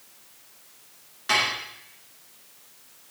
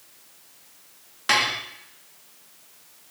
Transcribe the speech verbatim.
(no speech)